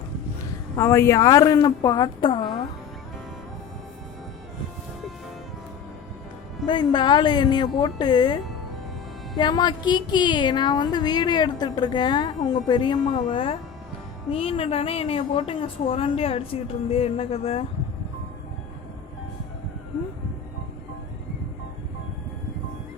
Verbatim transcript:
அவ யாருன்னு பார்த்தா இந்த ஆளு என்னைய போட்டு, ஏமா கீக்கி நான் வந்து வீடியோ எடுத்துட்டு இருக்கேன் உங்க பெரியம்மாவை, நீ என்னடானே என்னைய போட்டு இங்க சுரண்டி அடிச்சுக்கிட்டு இருந்தே, என்ன கதை?